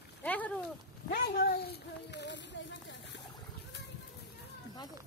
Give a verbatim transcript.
Eh, haru. Hey, hoy.